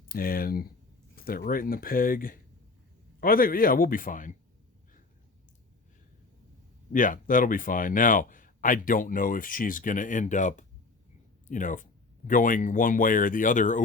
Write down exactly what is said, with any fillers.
and put that right in the peg. Oh, I think, yeah, we'll be fine. Yeah, that'll be fine. Now, I don't know if she's going to end up, you know, going one way or the other